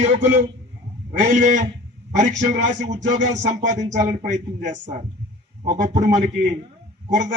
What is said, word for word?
యువకులు రైల్వే పరీక్షలు రాసి ఉద్యోగాలు సంపాదించాలని ప్రయత్నం చేస్తారు. ఒకప్పుడు మనకి కురద